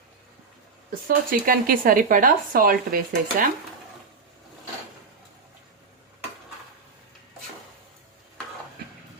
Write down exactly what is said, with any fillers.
So chicken కి సరిపడా salt వేసేసాం.